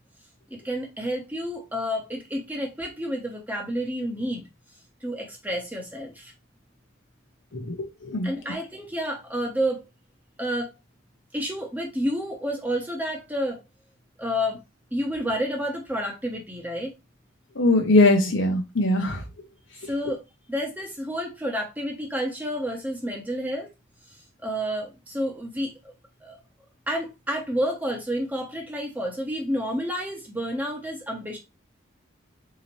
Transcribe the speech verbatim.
It can help you, uh, it, it can equip you with the vocabulary you need to express yourself. And I think, yeah, uh, the uh, issue with you was also that uh, uh, you were worried about the productivity, right? Oh, yes, yeah, yeah. So there's this whole productivity culture versus mental health. Uh, so we and at work also, in corporate life also, we've normalized burnout as ambition.